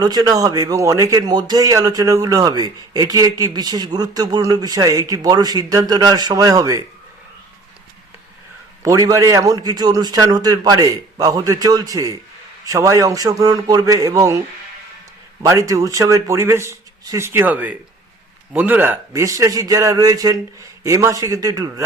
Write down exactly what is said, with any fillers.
আলোচনা হবে এবং অনেকের মধ্যেই আলোচনাগুলো হবে। এটি একটি বিশেষ গুরুত্বপূর্ণ বিষয়, একটি বড় সিদ্ধান্ত নেওয়ার সময় হবে। পরিবারে এমন কিছু অনুষ্ঠান হতে পারে বা হতে চলছে, সবাই অংশগ্রহণ করবে এবং বাড়িতে উৎসবের পরিবেশ সৃষ্টি হবে। বন্ধুরা, বৃষ রাশির যারা রয়েছেন এ মাসে কিন্তু একটু